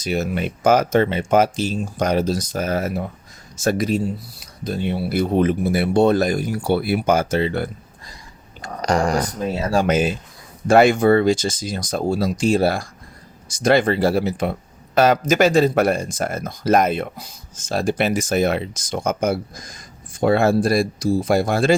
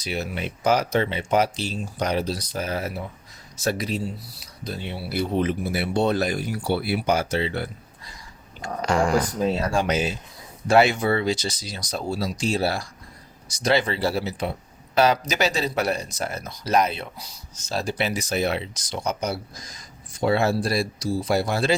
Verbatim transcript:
So yun, may putter, may potting para dun sa ano, sa green. Dun yung ihulog mo na yung bola, yung, yung putter dun. Uh, tapos may ano, may driver, which is yung sa unang tira. Sa driver gagamit pa. Uh, depende rin pala yan sa ano, layo. Sa depende sa yards. So kapag four hundred to five hundred